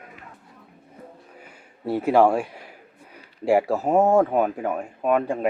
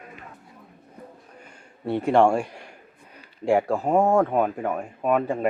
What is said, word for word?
นี่พี่น้องเอ้ยแดดก็ฮ้อนฮ้อนพี่น้องเอ้ยฮ้อนจังได